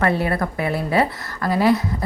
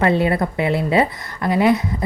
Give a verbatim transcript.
പള്ളിയുടെ കപ്പേളയുണ്ട്. അങ്ങനെ